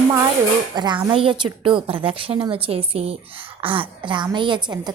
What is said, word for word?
కుమారు రామయ్య చుట్టూ ప్రదక్షిణము చేసి ఆ రామయ్య చెంత